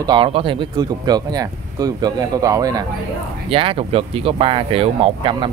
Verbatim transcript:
Tò nó có thêm cái cưa trục trượt đó nha, cưa trục trượt nha, tôi tò đây nè. Giá trục trượt chỉ có ba triệu một trăm năm